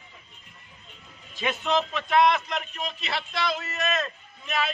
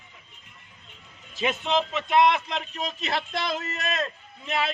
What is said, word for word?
छह सौ पचास लड़कियों की हत्या हुई है। न्याय